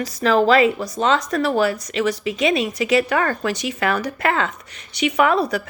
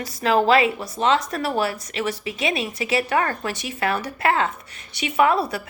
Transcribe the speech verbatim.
Snow White was lost in the woods. It was beginning to get dark when she found a path. She followed the path.